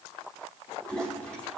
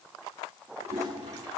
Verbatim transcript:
(no speech)